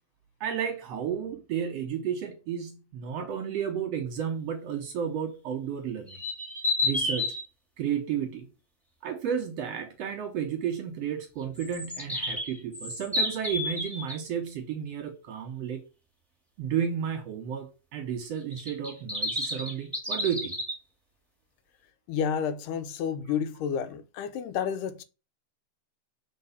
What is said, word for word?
I like how their education is not only about exam but also about outdoor learning, research, creativity. I feel that kind of education creates confident and happy people. Sometimes I imagine myself sitting near a calm lake doing my homework and research instead of noisy surrounding. What do you think? Yeah, that sounds so beautiful, and I think that is a